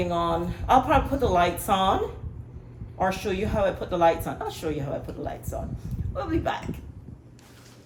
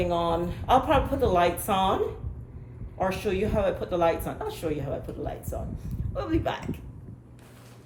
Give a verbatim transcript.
on. I'll probably put the lights on or show you how I put the lights on. I'll show you how I put the lights on. We'll be back.